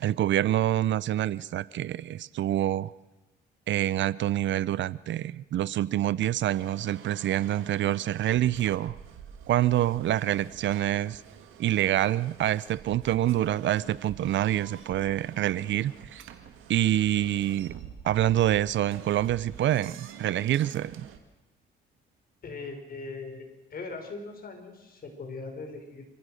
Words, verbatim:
el gobierno nacionalista que estuvo en alto nivel durante los últimos diez años, el presidente anterior se reeligió cuando la reelección es ilegal a este punto en Honduras. A este punto nadie se puede reelegir. Y hablando de eso, en Colombia sí pueden reelegirse. Eh, eh, Ever, hace unos años se podía reelegir